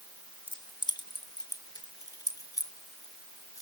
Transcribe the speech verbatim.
(no speech)